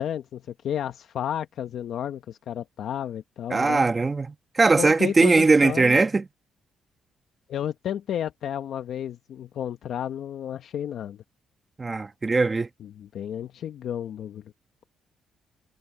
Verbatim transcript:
não sei o quê, as facas enormes que os caras estavam e tal. Daí eu Caramba. Cara, será que voltei pra tem ainda na missão. internet? Eu tentei até uma vez encontrar, não achei nada. Ah, queria ver. Bem antigão o bagulho.